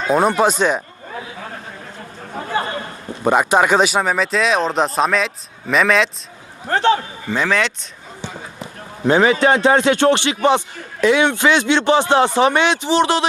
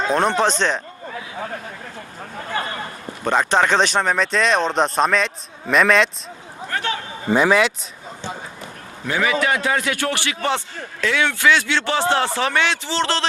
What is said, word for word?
Onun pası. Bıraktı arkadaşına Mehmet'e. Orada Samet. Mehmet. Mehmet. Mehmet'ten terse çok şık pas. Enfes bir pas daha. Samet vurdu.